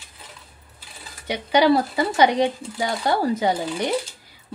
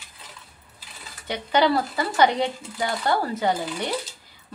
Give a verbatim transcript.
చక్కెర మొత్తం కరిగేదాకా ఉంచాలండి.